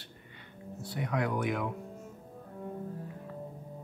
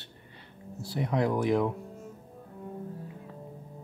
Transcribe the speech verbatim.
Say hi, Leo.